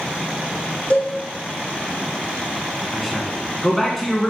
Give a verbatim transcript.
Go back to your room.